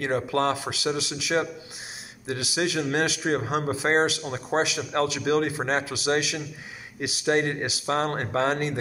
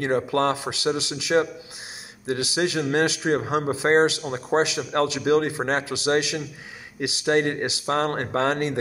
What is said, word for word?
you know, apply for citizenship. The decision of the Ministry of Home Affairs on the question of eligibility for naturalization is stated as final and binding. The